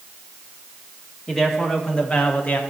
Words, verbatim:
He therefore opened the valve of the